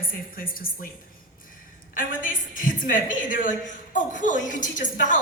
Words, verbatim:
a safe place to sleep. And when these kids met me, they were like, oh, cool, you can teach us ballet.